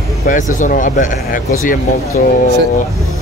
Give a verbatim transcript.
Queste sono, vabbè, così è molto... Sì.